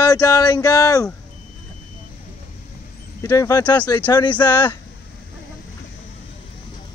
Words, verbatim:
Go, darling, go! You're doing fantastically. Tony's there.